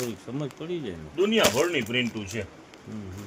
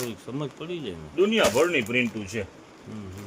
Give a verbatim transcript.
સમજ પડી જાય ને દુનિયા ભરની પ્રિન્ટું છે.